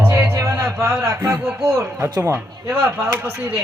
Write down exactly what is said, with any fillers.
જે જેવાના ભાવ રાખા ગોકુળ એવા ભાવ પછી